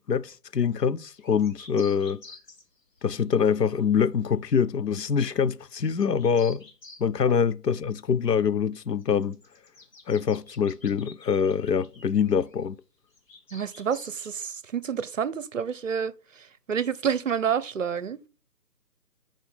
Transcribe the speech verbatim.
Maps gehen kannst und äh, das wird dann einfach in Blöcken kopiert. Und das ist nicht ganz präzise, aber man kann halt das als Grundlage benutzen und dann einfach zum Beispiel äh, ja, Berlin nachbauen. Ja, weißt du was? Das, ist, klingt so interessant, das glaube ich, äh, werde ich jetzt gleich mal nachschlagen.